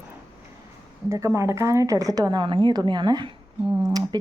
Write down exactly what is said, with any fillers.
ഇതൊക്കെ മടക്കാനായിട്ട് എടുത്തിട്ട് വന്ന ഉണങ്ങിയ തുണിയാണ്.